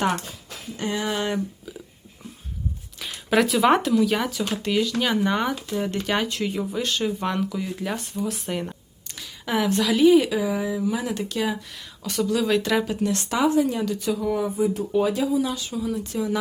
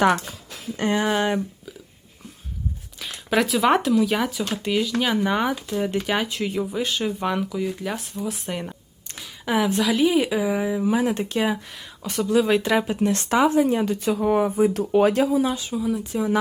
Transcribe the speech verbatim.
Так. Е- Працюватиму я цього тижня над дитячою вишиванкою для свого сина. Взагалі, в мене таке особливе і трепетне ставлення до цього виду одягу нашого національного.